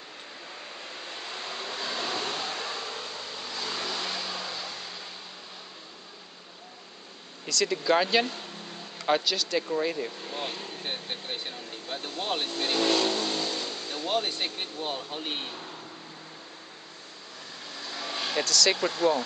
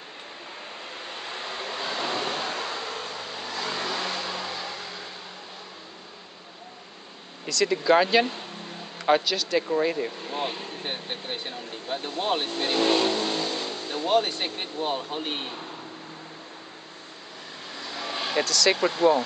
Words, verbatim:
Is it the Guardian or just decorative? Wall, the decoration only. But the wall is very good. The wall is sacred wall, holy. It's a sacred wall.